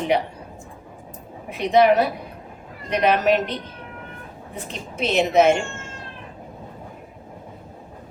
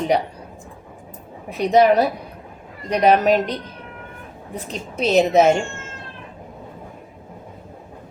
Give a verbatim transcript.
ഇല്ല. പക്ഷെ ഇതാണ് ഇതിടാൻ വേണ്ടി, ഇത് സ്കിപ്പ് ചെയ്യരുതാരും.